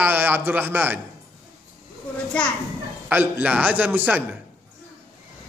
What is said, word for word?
عبد الرحمن؟ خرسان. لا هذا مثنى.